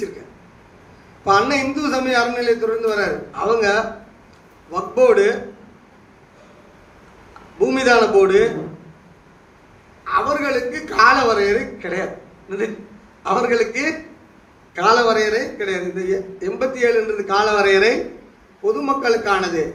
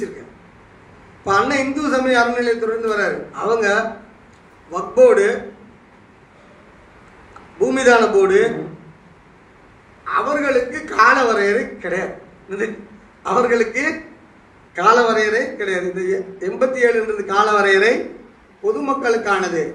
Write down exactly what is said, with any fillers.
இப்போ அண்ணன் இந்து சமய அறநிலையத்துறையிலிருந்து வர்றாரு. அவங்க வக்ஃப் போர்டு, பூமிதான போர்டு அவர்களுக்கு கால வரையறை கிடையாது. அவர்களுக்கு கால வரையறை கிடையாது. இந்த எண்பத்தி ஏழுன்றது கால வரையறை பொதுமக்களுக்கானது.